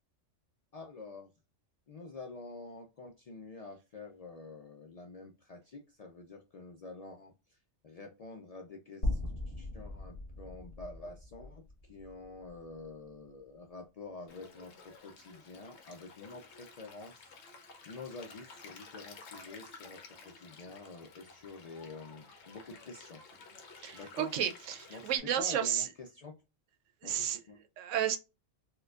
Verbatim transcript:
Alors, nous allons continuer à faire euh, la même pratique. Ça veut dire que nous allons répondre à des questions un peu embarrassantes qui ont euh, rapport avec notre quotidien, avec nos préférences, nos avis sur différents sujets, sur notre quotidien euh, et sur des, euh, beaucoup de questions. D'accord? Ok, Donc, oui, si tu bien as sûr. une c- question, on peut c- commencer. euh,